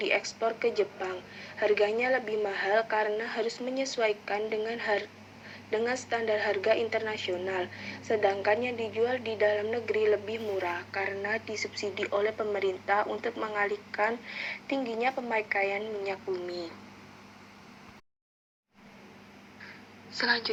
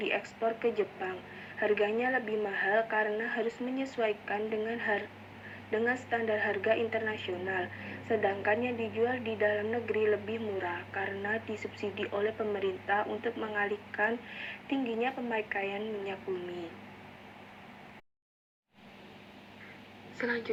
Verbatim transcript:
diekspor ke Jepang. Harganya lebih mahal karena harus menyesuaikan dengan har- dengan standar harga internasional, sedangkan yang dijual di dalam negeri lebih murah karena disubsidi oleh pemerintah untuk mengalihkan tingginya pemakaian minyak bumi. Selanjutnya